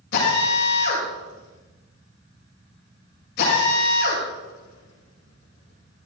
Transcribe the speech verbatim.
(no speech)